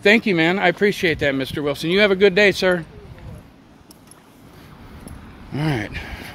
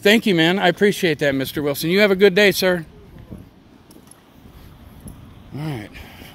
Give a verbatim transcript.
Thank you, man. I appreciate that, Mister Wilson. You have a good day, sir. All right.